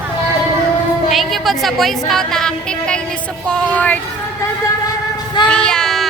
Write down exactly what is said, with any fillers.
Thank you po sa Boy Scout na active kayo ni support. Pia.